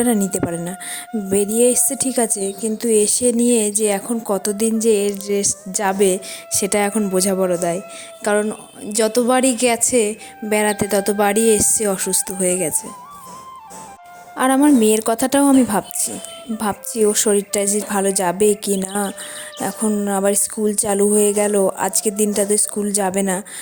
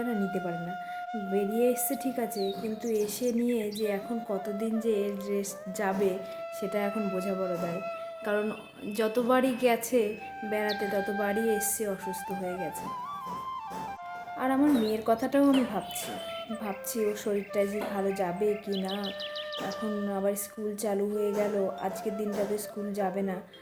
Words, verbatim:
না নিতে পারে না। বেরিয়ে এসছে ঠিক আছে, কিন্তু এসে নিয়ে যে এখন কতদিন যে এর রেস্ট যাবে সেটা এখন বোঝা বড় দায়। কারণ যতবারই গেছে বেড়াতে ততবারই এসছে অসুস্থ হয়ে গেছে। আর আমার মেয়ের কথাটাও আমি ভাবছি ভাবছি ওর শরীরটা যে ভালো যাবে কি না। এখন আবার স্কুল চালু হয়ে গেল, আজকের দিনটা তো স্কুল যাবে না,